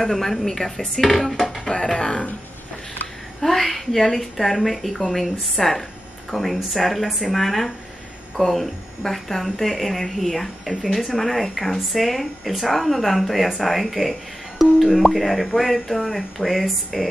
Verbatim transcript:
a tomar mi cafecito para ay, ya alistarme y comenzar comenzar la semana con bastante energía. El fin de semana descansé, el sábado no tanto, ya saben que tuvimos que ir al aeropuerto, después eh,